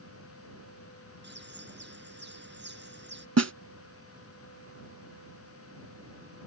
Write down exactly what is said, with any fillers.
(no speech)